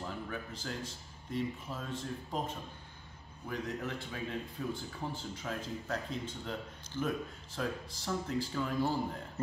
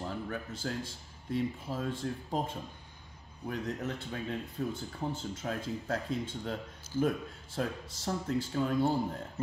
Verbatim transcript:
One represents the implosive bottom, where the electromagnetic fields are concentrating back into the loop. So something's going on there.